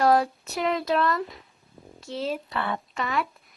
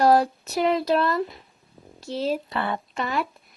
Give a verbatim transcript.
the children get got, got